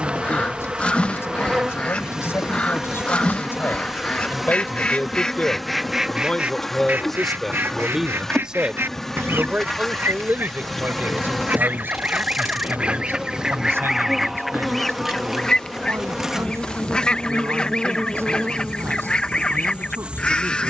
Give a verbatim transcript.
Hank is second daughter Scratch and Pear and bade her be a good girl, and mind what her sister, Morlena, said. "You're very colourful lily, Dick, my dear," um, Mister Kennedy condescendingly assured him. "I, I undertook to deliver